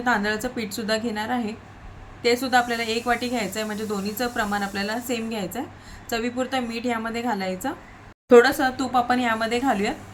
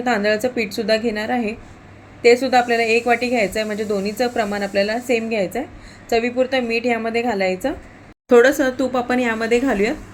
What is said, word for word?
तांदळाचं पीठसुद्धा घेणार आहे. ते सुद्धा आपल्याला एक वाटी घ्यायचं आहे, म्हणजे दोन्हीचं प्रमाण आपल्याला सेम घ्यायचं आहे. चवीपुरतं मीठ यामध्ये घालायचं. थोडंसं तूप आपण यामध्ये घालूयात.